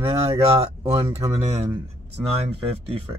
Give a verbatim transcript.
Now I got one coming in. It's nine fifty for